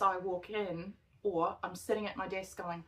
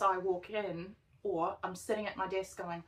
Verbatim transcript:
I walk in, or I'm sitting at my desk going,